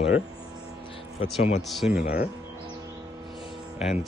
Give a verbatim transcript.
but somewhat similar, and